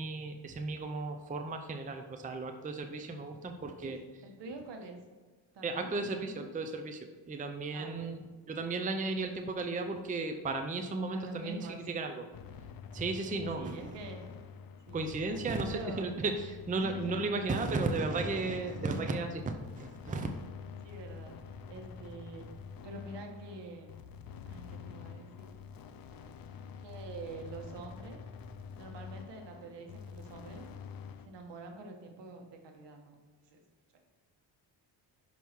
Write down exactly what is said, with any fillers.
esa es mi como forma general. O sea, los actos de servicio me gustan porque... ¿El tuyo cuál es? Eh, acto de servicio, acto de servicio. Y también, ah, yo también le añadiría el tiempo de calidad porque para mí esos momentos no también significan algo. Sí, sí, sí, no. Sí, es que... Coincidencia, no sé, no, no lo imaginaba, pero de verdad que, de verdad que es así. Sí, de verdad. Este, pero mira que, que los hombres, normalmente en la teoría dicen que los hombres se enamoran por el tiempo de calidad, ¿no?